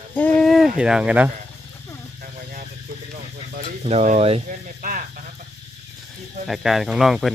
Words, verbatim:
เอ๊ะพี่น้องกันเนาะโดยอาการของน้องเพิ่น